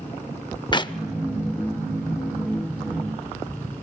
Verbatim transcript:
(no speech)